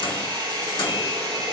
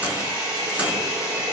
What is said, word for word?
(no speech)